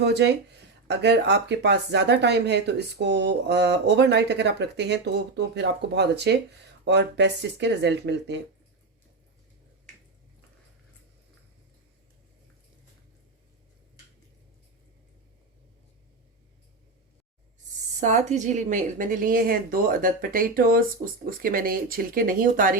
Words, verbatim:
हो जाए। अगर आपके पास ज़्यादा टाइम है तो इसको ओवरनाइट अगर आप रखते हैं तो तो फिर आपको बहुत अच्छे और बेस्ट इसके रिजल्ट मिलते हैं। साथ ही जी मैं मैंने लिए हैं दो अदद पोटैटोज, उस उसके मैंने छिलके नहीं उतारे